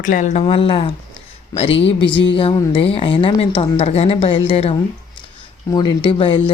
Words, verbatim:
అట్లా వెళ్ళడం వల్ల మరీ బిజీగా ఉంది. అయినా మేము తొందరగానే బయలుదేరాం. మూడింటికి బయలుదేరాం.